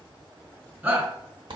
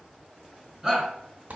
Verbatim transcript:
Ah!